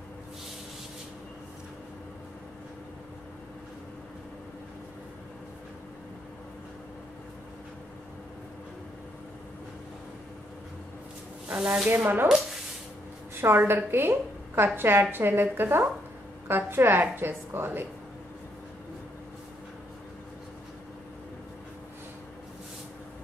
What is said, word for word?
అలాగే మనం షోల్డర్ కి ఖర్చు యాడ్ చేయలేదు కదా, ఖర్చు యాడ్ చేసుకోవాలి.